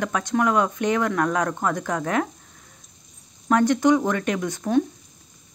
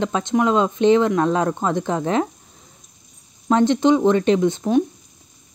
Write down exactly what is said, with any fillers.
இந்த பச்சை மிளகா ஃப்ளேவர் நல்லா இருக்கும் அதுக்காக. மஞ்சத்தூள் ஒரு டேபிள் ஸ்பூன்,